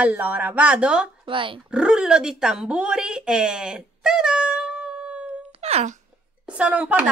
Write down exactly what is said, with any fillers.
Allora, vado? Vai. Rullo di tamburi e... Ta-da! Ah. Sono un po' da